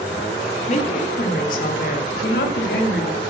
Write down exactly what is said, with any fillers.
Make inquiries out there. Do not be angry.